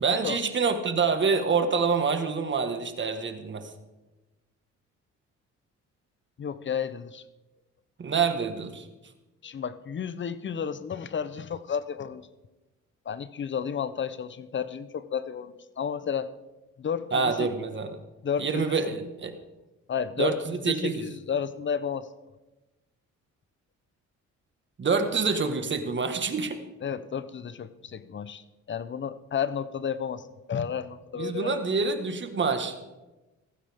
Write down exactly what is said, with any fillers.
Bence Tamam. hiçbir noktada abi ortalama maaş uzun vadede hiç tercih edilmez. Yok ya, edilir. Nerededir? Şimdi bak, yüz ile iki yüz arasında bu tercihi çok rahat yapabilirsin. Ben iki yüz alayım, altı ay çalışayım tercihini çok rahat yapabilirsin. Ama mesela Ha dur mesela. dört yüz yirmi beş e, hayır dört yüz ile sekiz yüz arasında yapamazsın. dört yüz de çok yüksek bir maaş çünkü. Evet, dört yüz de çok yüksek bir maaş. Yani bunu her noktada yapamazsın. Karar her noktada Biz böyle buna diğeri düşük maaş